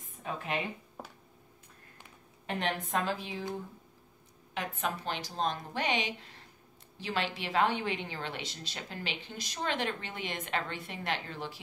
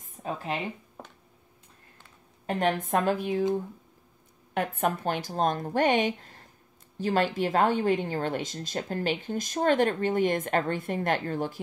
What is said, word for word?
okay? And then some of you, at some point along the way, you might be evaluating your relationship and making sure that it really is everything that you're looking